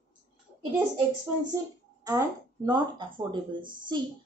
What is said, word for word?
It is expensive and not affordable. See,